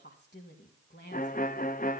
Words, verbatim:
hostility, glancing.